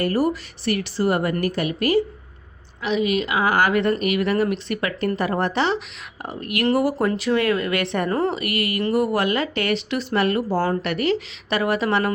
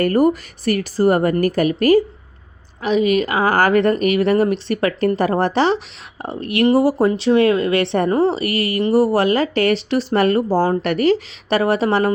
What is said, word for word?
Seeds అవన్నీ కలిపి అవి ఆ విధంగా ఈ విధంగా మిక్సీ పట్టిన తర్వాత ఇంగువ కొంచెమే వేసాను. ఈ ఇంగువ వల్ల టేస్ట్ స్మెల్ బాగుంటుంది. తర్వాత మనం